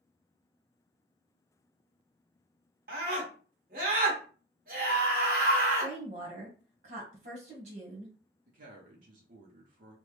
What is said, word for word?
Rainwater caught the first of June. The carriage is ordered for